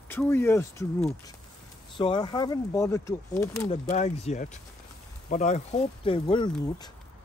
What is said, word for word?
two years to root. So I haven't bothered to open the bags yet, but I hope they will root.